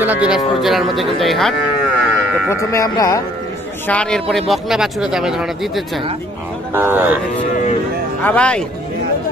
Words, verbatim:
দিনাজপুর জেলার মধ্যে কিন্তু এই হাট। তো প্রথমে আমরা ষাঁড় এরপরে বকনা বাছুরের দামে ধারণা দিতে চাই। হ্যাঁ ভাই